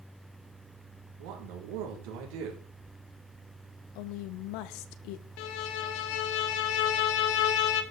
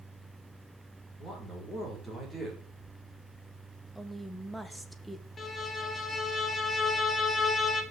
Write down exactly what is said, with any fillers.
What in the world do I do? Only you must eat.